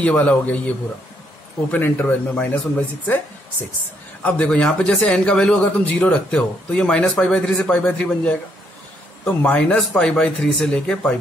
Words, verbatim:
ये वाला हो गया ये पूरा ओपन इंटरवल में माइनस वन बाई सिक्स है सिक्स। अब देखो यहाँ पे जैसे एन का वैल्यू अगर तुम जीरो रखते हो तो ये माइनस पाई बाई थ्री से पाई बाई थ्री बन जाएगा। तो माइनस पाई बाई थ्री से लेके पाई